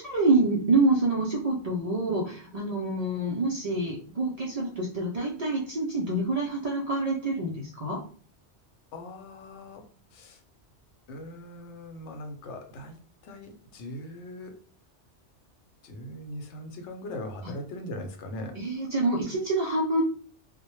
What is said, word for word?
種類のそのお仕事を、あの、もし合計するとしたら、だいたいいちにちにどれぐらい働かれてるんですか？あー、うーん、まあなんか、だいたいじゅう、じゅうに、さんじかんぐらいはあ、働いてるんじゃないですかね。えー、じゃあもういちにちの半分